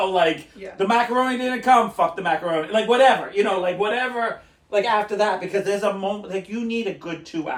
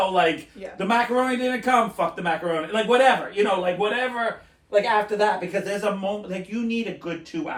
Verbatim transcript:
like yeah. the macaroni didn't come, fuck the macaroni. Like whatever, you know, like whatever, like after that, because there's a moment, like you need a good two hours.